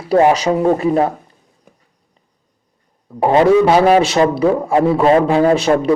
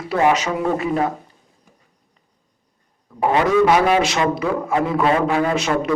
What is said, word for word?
তো আসঙ্গ কিনা। ঘরে ভাঙার শব্দ, আমি ঘর ভাঙার শব্দ